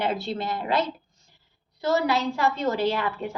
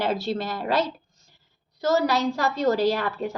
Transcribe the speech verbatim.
Energy में है, right. सो नाइंसाफी हो रही है आपके साथ।